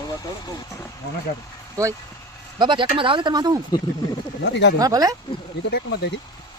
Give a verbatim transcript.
તોય બાબા ટેક્ટરમાં જાવ ને તમાર તો હું નથી જાતો હા ભલે એ તો ટેક્ટરમાં જ જાય